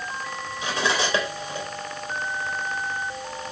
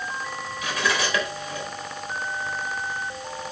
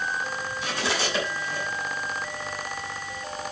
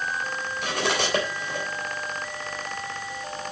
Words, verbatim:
(no speech)